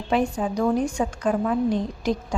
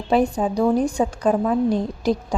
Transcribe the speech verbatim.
पैसा दोन्ही सत्कर्मांनी टिकतात.